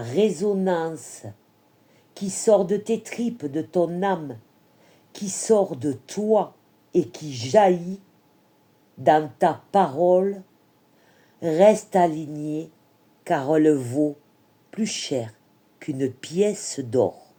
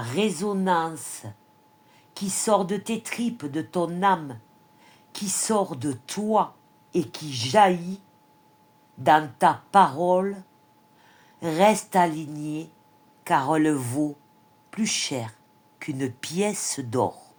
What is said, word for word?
résonance qui sort de tes tripes, de ton âme, qui sort de toi et qui jaillit dans ta parole, reste aligné car elle vaut plus cher qu'une pièce d'or.